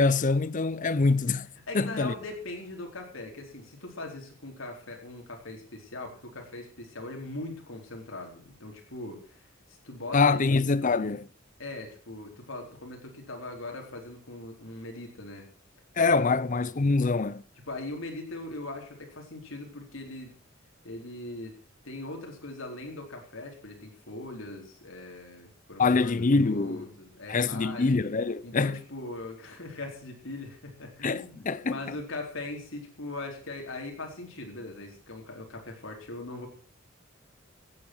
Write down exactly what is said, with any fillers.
reação, então é muito, É que na tá real ligado? depende do café, que assim, se tu faz isso com café, um café especial, porque o café especial ele é muito concentrado. Então, tipo, se tu bota Ah, tem esse ele, detalhe. é, tipo, tu, fala- tu comentou que tava agora fazendo com um melita, né? É, o mais, o mais comunzão, é. Tipo, aí o melita eu, eu acho até que faz sentido porque ele ele tem outras coisas além do café, tipo, ele tem folhas, é, Palha de formato milho, bruto, é, resto de pilha, palha. velho. Então, tipo, resto de pilha. Mas o café em si, tipo, acho que aí, aí faz sentido, beleza. Aí se é um, ca- é um café forte, eu não vou